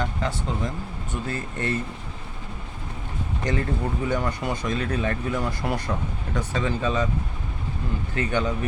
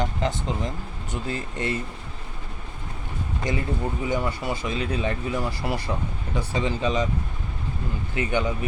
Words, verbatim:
কাজ করবেন, যদি এই এলইডি বোর্ডগুলো আমার সমস্যা, এলইডি লাইটগুলো আমার সমস্যা হয়, এটা সেভেন কালার থ্রি কালার